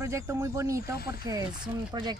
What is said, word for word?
proyecto muy bonito porque es un proyecto